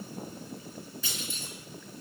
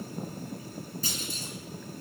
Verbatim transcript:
(no speech)